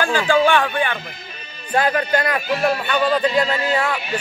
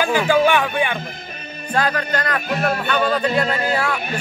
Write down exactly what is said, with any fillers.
جند الله في أرضه. سافرت أنا كل المحافظات اليمنية.